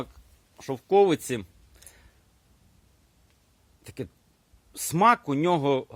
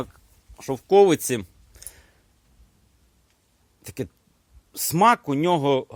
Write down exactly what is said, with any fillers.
шовковиці. Такий смак у нього